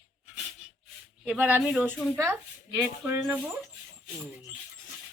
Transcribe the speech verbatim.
এবার আমি রসুনটা গ্রেট করে নেব।